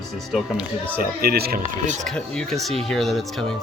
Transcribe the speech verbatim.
Is it still coming through the south? It is coming through the it's south. Co- you can see here that it's coming